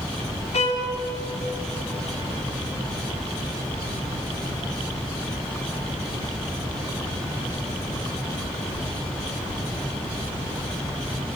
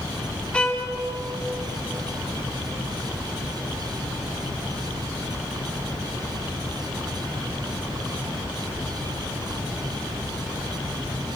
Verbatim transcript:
(no speech)